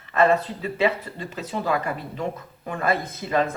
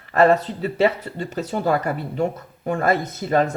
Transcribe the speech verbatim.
à la suite de perte de pression dans la cabine. Donc on a ici l'Alsace